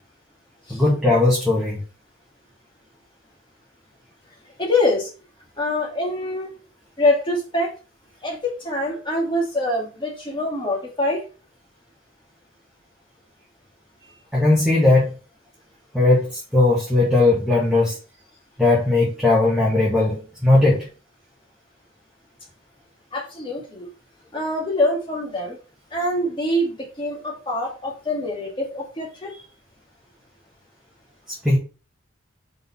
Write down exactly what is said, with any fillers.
A good travel story. It is. Uh, in retrospect, at the time I was a bit, you know, mortified. I can see that, but it's those little blunders that make travel memorable, is not it? Absolutely. Uh, we learned from them, and they became a part of the narrative of your trip. Speak.